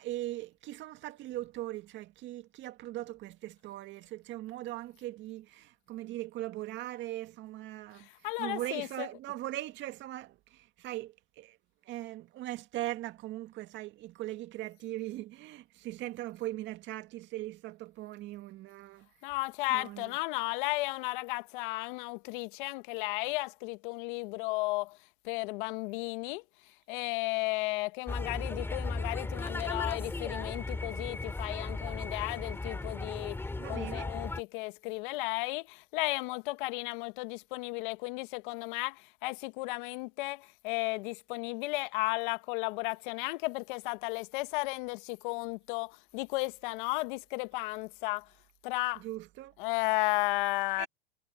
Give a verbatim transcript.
E chi sono stati gli autori, cioè chi, chi ha prodotto queste storie? Cioè, c'è un modo anche di, come dire, collaborare, insomma, allora, non vorrei, sì, so, se... non vorrei cioè, insomma, sai, eh, una esterna comunque, sai, i colleghi creativi si sentono poi minacciati se gli sottoponi un... No, certo, un... no, no, lei è una ragazza, è un'autrice, anche lei, ha scritto un libro per bambini, Eh, che magari di cui magari ti manderò i riferimenti, così ti fai anche un'idea del tipo di contenuti che scrive lei. Lei è molto carina, molto disponibile, quindi secondo me è sicuramente eh, disponibile alla collaborazione, anche perché è stata lei stessa a rendersi conto di questa, no, discrepanza tra... Giusto. Eh,